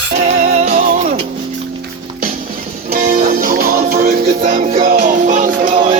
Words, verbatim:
I'm the one for a good time call, fun's blowing.